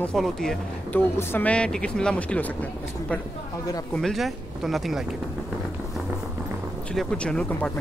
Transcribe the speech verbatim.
Snowfall होती है तो उस समय टिकट्स मिलना मुश्किल हो सकता है, बट अगर आपको मिल जाए तो नथिंग लाइक इट। चलिए आपको जनरल कंपार्टमेंट